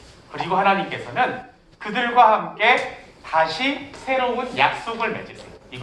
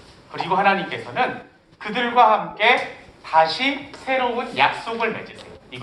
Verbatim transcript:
그리고 하나님께서는 그들과 함께 다시 새로운 약속을 맺으세요.